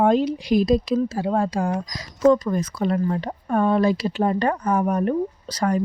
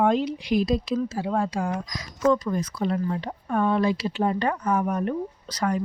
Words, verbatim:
Oil heat ఎక్కిన తర్వాత పోపు వేసుకోవాలన్నమాట. లైక్ ఎట్లా అంటే ఆవాలు, సాయి